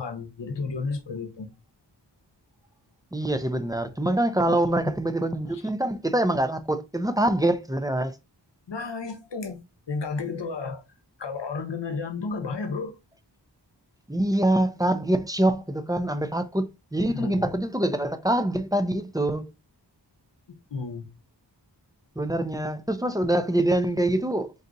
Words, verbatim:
hal, jadi tujuannya seperti itu. Iya sih benar. Cuman kan kalau mereka tiba-tiba nunjukin kan kita emang gak takut, kita tuh kaget sebenarnya Mas. Nah itu, yang kaget itu lah. Kalau orang kena jantung kan bahaya bro. Iya, kaget, shock gitu kan, sampai takut. Jadi itu bikin takutnya tuh gara-gara kaget tadi itu Hmm. sebenarnya. Terus Mas udah kejadian kayak gitu